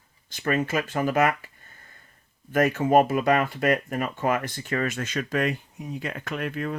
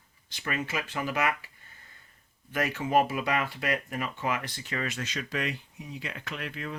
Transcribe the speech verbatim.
spring clips on the back. They can wobble about a bit, they're not quite as secure as they should be, and you get a clear view